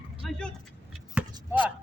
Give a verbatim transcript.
Shoot! Ah!